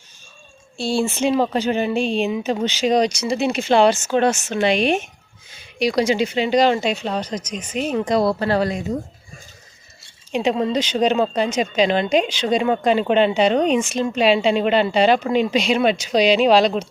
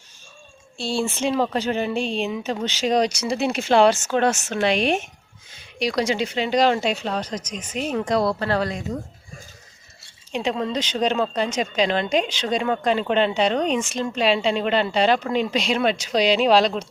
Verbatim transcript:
ఈ ఇన్సులిన్ మొక్క చూడండి ఎంత బుష్గా వచ్చిందో. దీనికి ఫ్లవర్స్ కూడా వస్తున్నాయి. ఇవి కొంచెం డిఫరెంట్గా ఉంటాయి ఫ్లవర్స్ వచ్చేసి. ఇంకా ఓపెన్ అవ్వలేదు. ఇంతకుముందు షుగర్ మొక్క అని చెప్పాను, అంటే షుగర్ మొక్క అని కూడా అంటారు, ఇన్సులిన్ ప్లాంట్ అని కూడా అంటారు. అప్పుడు నేను పేరు మర్చిపోయాను, వాళ్ళ గుర్తు